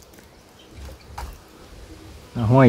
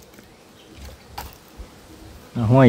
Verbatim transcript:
ห้วย